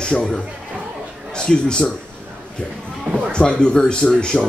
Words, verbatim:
Show here. Excuse me, sir. Okay. Try to do a very serious show.